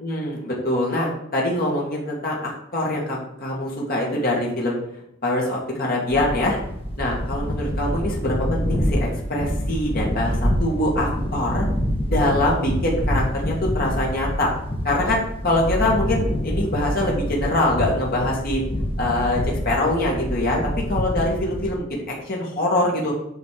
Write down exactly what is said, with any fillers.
Mmm, betul. Nah, tadi ngomongin tentang aktor yang ka kamu suka itu dari film Pirates of the Caribbean ya. Nah, kalau menurut kamu ini seberapa penting sih ekspresi dan bahasa tubuh aktor dalam bikin karakternya tuh terasa nyata? Karena kan kalau kita mungkin ini bahasa lebih general, nggak ngebahas si, eee, Jack Sparrow-nya gitu ya. Tapi kalau dari film-film mungkin action, horor gitu,